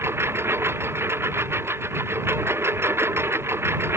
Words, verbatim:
(no speech)